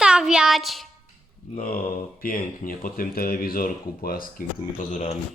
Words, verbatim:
ustawiać. No, pięknie, po tym telewizorku płaskim, tymi pazurami.